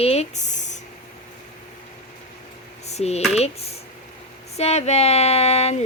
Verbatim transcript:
six, six, seven.